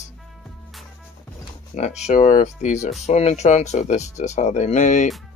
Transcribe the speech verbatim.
Not sure if these are swimming trunks or this is just how they made.